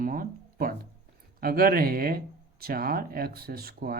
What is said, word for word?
पद अगर रहे चार एक्स स्क्वायर